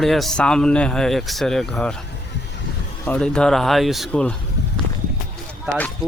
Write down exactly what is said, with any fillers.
ये सामने है एक्सरे घर और इधर हाई स्कूल ताजपुर।